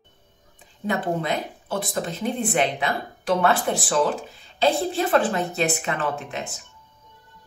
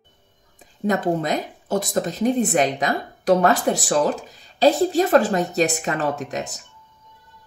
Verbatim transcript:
Να πούμε ότι στο παιχνίδι Zelda, το Master Sword έχει διάφορες μαγικές ικανότητες.